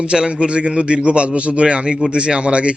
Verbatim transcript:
channel খুলছি কিন্তু দীর্ঘ পাঁচ বছর ধরে আমি করতেছি, আমার আগে